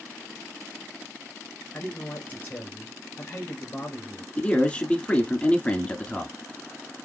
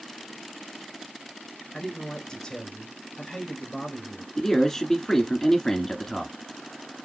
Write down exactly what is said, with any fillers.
I didn't like to tell you. I've hated to bother you. The ears should be free from any fringe at the top.